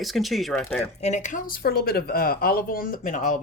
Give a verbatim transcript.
Mexican cheese right there. And it calls for a little bit of uh, olive oil, I mean olive